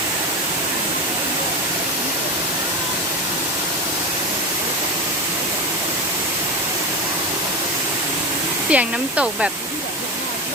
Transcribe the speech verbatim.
เสียงน้ำตกแบบ